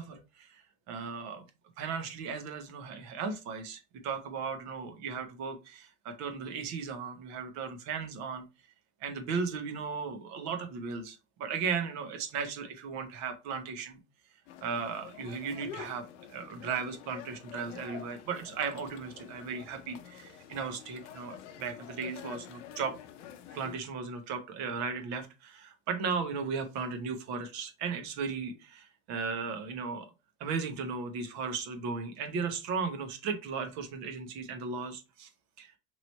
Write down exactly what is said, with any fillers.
suffer uh, financially as well as you know health wise. You talk about you know you have to work, uh, turn the A Cs on, you have to turn fans on, and the bills will be you know a lot of the bills. But again, you know it's natural if you want to have plantation. Uh, you you need to have uh, drivers, plantation drivers everywhere. But it's, I am optimistic. I am very happy in our state. You know, back in the days was you know chopped plantation was you know chopped uh, right and left, but now you know we have planted new forests, and it's very uh, you know amazing to know these forests are growing, and there are strong you know strict law enforcement agencies and the laws